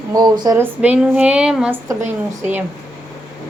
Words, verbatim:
બહુ સરસ બન્યું છે, મસ્ત બન્યું છે એમ.